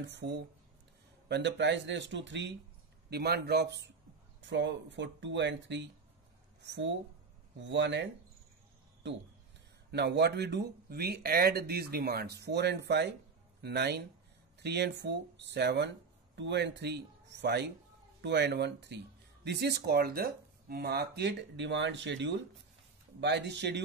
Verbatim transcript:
four. When the price raised to three, demand drops for, for two and three, four, one and two. Now what we do? We add these demands, four and five, nine, three and four, seven, two and three, five, two and one, three. This is called the market demand schedule. By this schedule,